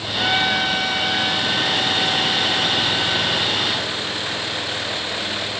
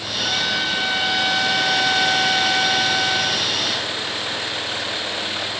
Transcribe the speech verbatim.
(no speech)